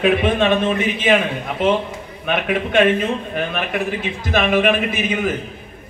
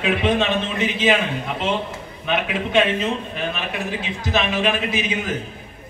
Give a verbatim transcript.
നറുക്കെടുപ്പ് നടന്നുകൊണ്ടിരിക്കുകയാണ്. അപ്പോ നറുക്കെടുപ്പ് കഴിഞ്ഞു. നറുക്കെടുത്തിട്ട് ഗിഫ്റ്റ് താങ്കൾക്കാണ് കിട്ടിയിരിക്കുന്നത്.